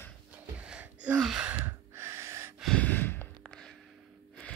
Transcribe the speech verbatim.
So.